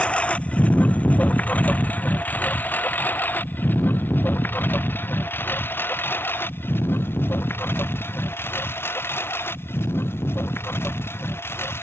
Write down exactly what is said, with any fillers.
(no speech)